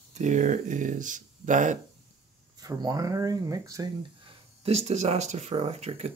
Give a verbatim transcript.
There is that for monitoring, mixing. This disaster for electric